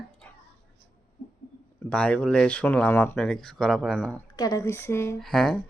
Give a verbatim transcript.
ভাই বলে শুনলাম আপনারা কিছু করা পারে না। কেডা কইছে? হ্যাঁ